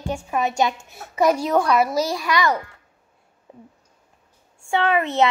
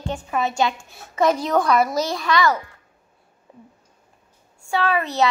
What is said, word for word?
this project. Could you hardly help? Sorry, I